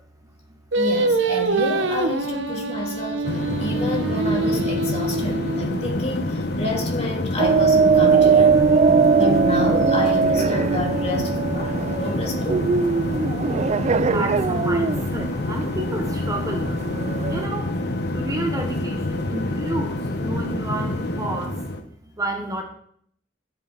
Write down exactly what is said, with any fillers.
Yes, earlier I used to push myself even when I was exhausted, like thinking rest meant I wasn't committed enough. But now I understand that rest is part of progress too. That's a mindset many people struggle with. You know, real dedication includes knowing when to pause while not